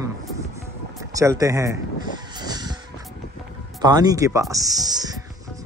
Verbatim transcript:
चलते हैं पानी के पास।